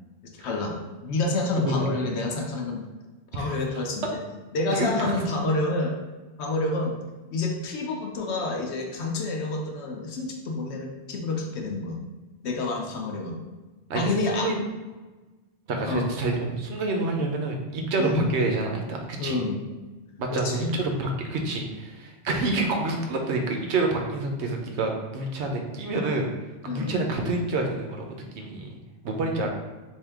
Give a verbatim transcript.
달라. 네가 생각하는 방어력이 내가 생각하는 방어력이 다를 수 있는데 내가 생각하는 방어력은 방어력은 이제 피부부터가 이제 강철 이런 것들은 흠집도 못 내는 피부를 갖게 되는 거야. 내가 말한 방어력은. 아니 아니 잠깐 어. 잘 순간이동 하려면은 입자로 바뀌어야 되잖아. 일단 그치? 음. 맞잖아. 입자로 바뀌 그치? 이게 거기서 나타나니까 그 입자로 바뀐 상태에서 네가 물체 안에 끼면은 그 물체 안에 같은 입자가 되는 거라고 느낌이. 뭔 말인지 알아?